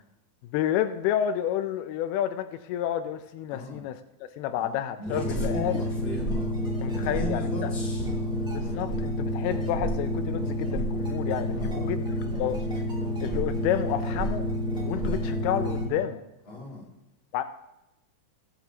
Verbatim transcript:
بي- بيقعد يقول بيقعد يمجد فيه ويقعد يقول سينا سينا سينا سينا بعدها بسبب الآيات. حرفيا انت متخيل يعني انت بالظبط انت بتحب واحد زي كودي رودز جدا، الجمهور يعني بتحبه جدا خلاص، اللي قدامه افحمه وانتوا بتشجعوا اللي قدامه. اه بع-